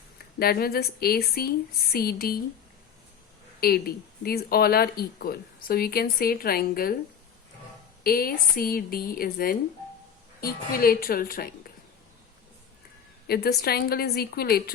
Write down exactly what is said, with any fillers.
That means this A C, C D, A D, these all are equal. So we can say triangle A C D is an equilateral triangle. If this triangle is equilateral,